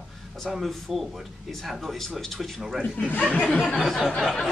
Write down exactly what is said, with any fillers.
As I move forward, it's, look, it's, look, it's twitching already.